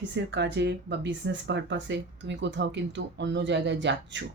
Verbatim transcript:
অফিসের কাজে বা বিজনেস পারপাসে তুমি কোথাও কিন্তু অন্য জায়গায় যাচ্ছ,